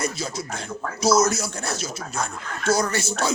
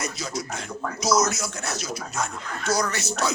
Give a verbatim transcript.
your children, to reorganize your children, to restore